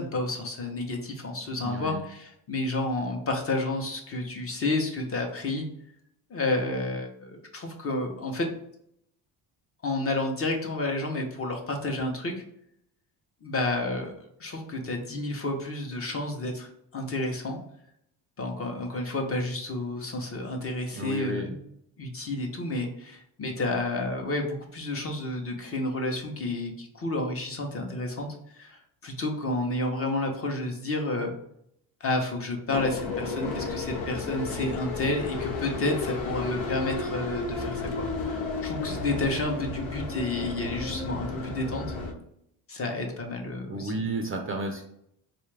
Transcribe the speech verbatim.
Pas au sens, heu, négatif en se faisant avoir, Ouais. mais genre en partageant ce que tu sais, ce que tu as appris. Heu, je trouve qu'en fait en allant directement vers les gens, mais pour leur partager un truc, bah, heu, je trouve que tu as dix mille fois plus de chances d'être intéressant. Pas encore encore une fois, pas juste au sens, heu, intéressé, Oui, heu, oui. utile et tout, mais mais tu as, ouais, beaucoup plus de chances de de créer une relation qui est qui est cool, enrichissante et intéressante, plutôt qu'en ayant vraiment l'approche de se dire, heu: «Ah, faut que je parle à cette personne parce que cette personne c'est untel et que peut-être ça pourra me permettre, heu, de faire ça, quoi». Je trouve que se détacher un peu du but et y aller justement un peu plus détente, ça aide pas mal, heu, aussi. Oui, ça permet s